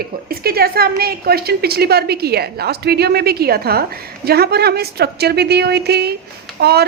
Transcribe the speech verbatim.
देखो इसके जैसा हमने एक क्वेश्चन पिछली बार भी किया है, लास्ट वीडियो में भी किया था, जहाँ पर हमें स्ट्रक्चर भी दी हुई थी और